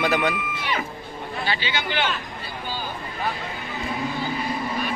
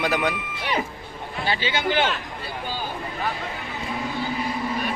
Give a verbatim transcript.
teman-teman.